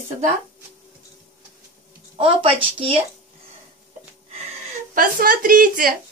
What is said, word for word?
Сюда. Опачки. Посмотрите.